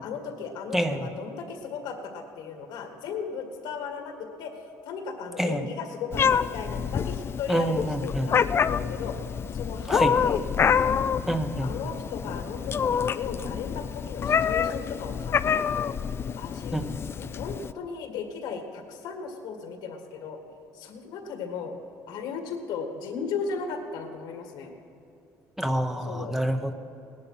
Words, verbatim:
あの時あの人がどんだけすごかったかっていうのが全部伝わらなくて、とにかくあの演技がすごかったみたいなのだけ一人だけ喋ってたんですけど、その背景、あの人があの時に目をされた時のシチュエーションとかを考えると、本当に歴代たくさんのスポーツ見てますけど、その中でもあれはちょっと尋常じゃなかったなと思いますね。ああ、なるほど。